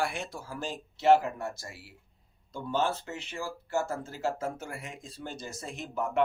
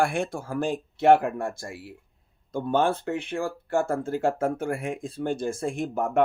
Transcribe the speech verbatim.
है तो हमें क्या करना चाहिए। तो मांसपेशियों का तंत्रिका तंत्र है, इसमें जैसे ही बाधा